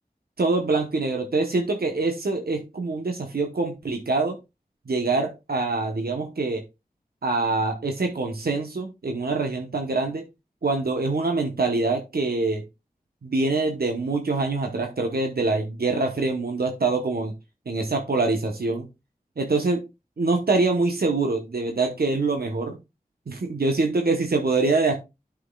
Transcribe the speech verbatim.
Todo blanco y negro. Entonces siento que eso es como un desafío complicado llegar a, digamos que, a ese consenso en una región tan grande cuando es una mentalidad que viene de muchos años atrás. Creo que desde la Guerra Fría el mundo ha estado como en esa polarización. Entonces no estaría muy seguro de verdad que es lo mejor. Yo siento que si se podría